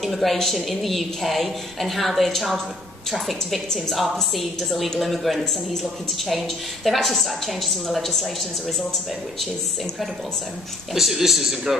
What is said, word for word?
immigration in the U K and how the child trafficked victims are perceived as illegal immigrants, and he's looking to change. They've actually started changing some of the legislation as a result of it, which is incredible. So yeah. this, is, this is incredible.